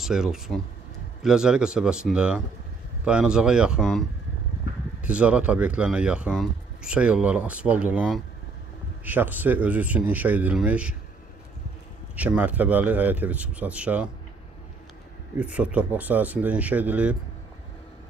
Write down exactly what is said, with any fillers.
Seyir olsun. Biləcəli qəsəbəsində dayanacağa yaxın, ticarət obyektlərinə yaxın, küçə yolları asfalt olan, şəxsi özü üçün inşa edilmiş iki mərtəbəli həyət evi çıxıb satışa. üç sot torpaq sahəsində inşa edilib.